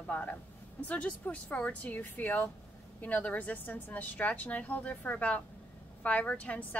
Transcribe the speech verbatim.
the bottom. And so just push forward till you feel, you know, the resistance and the stretch, and I'd hold it for about five or ten seconds.